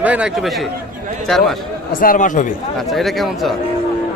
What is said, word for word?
ভাই না একটু বেশি চার মাস চার মাস হবে। আচ্ছা এটা কেমন চাও?